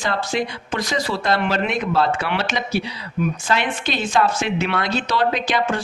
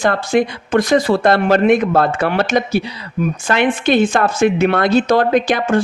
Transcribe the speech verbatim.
हिसाब से प्रोसेस होता है मरने के बाद का, मतलब कि साइंस के हिसाब से दिमागी तौर पे क्या